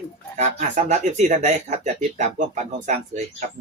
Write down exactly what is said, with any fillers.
ครับอ่าสำหรับ เอฟ ซี ท่านใดครับจะติดตามความฝันของสร้างเสยครับ